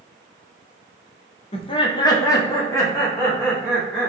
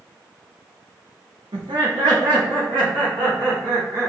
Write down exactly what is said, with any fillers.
(no speech)